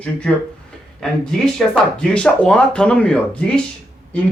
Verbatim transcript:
Çünkü yani giriş yasak. Girişe olanak tanınmıyor. Giriş